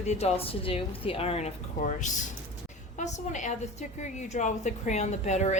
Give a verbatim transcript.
For the adults to do with the iron, of course. I also want to add, the thicker you draw with the crayon, the better.